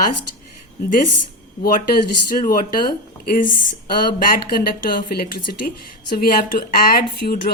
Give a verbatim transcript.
asked, this water, distilled water, is a bad conductor of electricity. So we have to add few drops